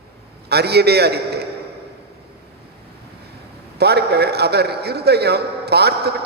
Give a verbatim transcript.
அறியவே அறிந்தேன். பாருங்கள், அவர் இருதயம் பார்த்து